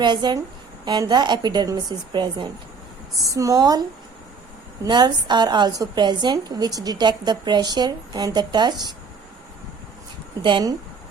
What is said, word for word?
present and the epidermis is present. Small nerves are also present which detect the pressure and the touch. Then